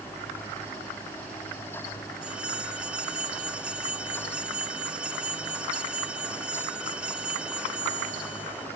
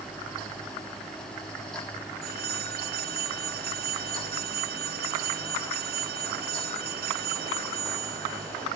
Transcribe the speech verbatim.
(no speech)